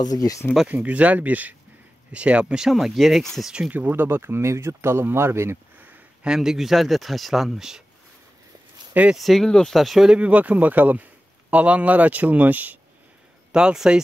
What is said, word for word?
Gazı girsin. Bakın güzel bir şey yapmış ama gereksiz. Çünkü burada bakın mevcut dalım var benim. Hem de güzel de taçlanmış. Evet sevgili dostlar, şöyle bir bakın bakalım. Alanlar açılmış. Dal sayısı